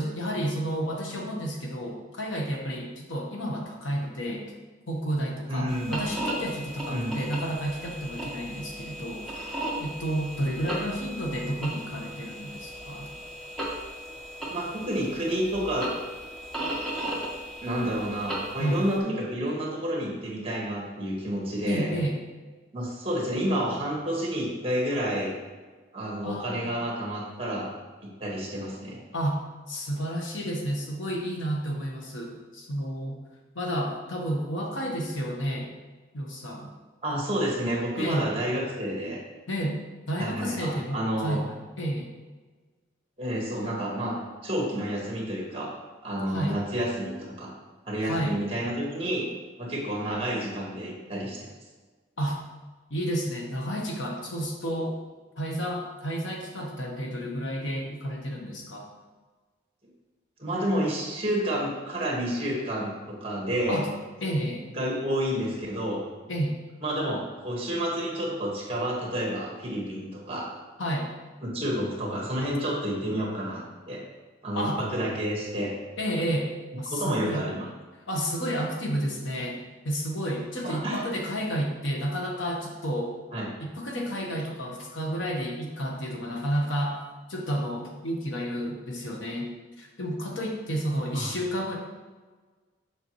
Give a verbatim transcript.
やはりその私思うんですけど、海外ってやっぱりちょっと今は高いので、航空代とか、うん私にとってはちょっと高くて、うんなかなか行きたくても行けないんですけれど、えっと、どれぐらいの頻度でどこに行かれてるんですか？まあ、特に国とか、なんだろうな、まあ、いろんな、とにかくいろんなところに行ってみたいなっていう気持ちえで、え、ええまあ、そうですね、今は半年にいっかいぐらい、あの、お金あ、が貯まったら行ったりしてますね。あ、素晴らしいですね。すごいいいなって思います。その、まだ多分お若いですよね、りょうさん。あ、そうですね、僕まだえ大学生で、え、ええ、大はいはい。学生であ海外、の、ええ、えーそう、なんかまあ、長期の休みというか、あの、はい、夏休みとか、春休みはい。みたいな時に、まあ、結構長い時間で行ったりしてます。あ、いいですね。長い時間。そうすると、滞在、滞在期間って大体どれぐらいで行かれてるんですか？まあでもいっしゅうかんかんからにしゅうかんとかで、あ、ええ、が多いんですけど、ええ、まあでも、こう週末にちょっと近場、例えばフィリピンとか、はい。中国とか、その辺ちょっと行ってみようかなって、あの、一あ、泊だけしてええ、ええ、あ、行くこともよくあすごい。ります。あ、すごいアクティブですね。え、すごい。ちょっと一泊で海外ってなかなかちょっと、はい。一泊で海外とかふつかぐらいでいいかっていうのがなかなかちょっとあの、勇気がいるんですよね。でもかといってその一あ、週間ぐらい